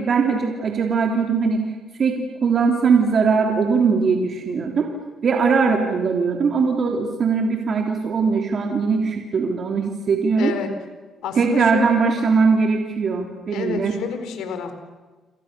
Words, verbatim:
Ben acaba diyordum hani sürekli kullansam bir zarar olur mu diye düşünüyordum. Ve ara ara kullanıyordum ama da sanırım bir faydası olmuyor. Şu an yine düşük durumda, onu hissediyorum. Evet. Tekrardan şöyle, başlamam gerekiyor. Benim evet, de. Şöyle bir şey var ama.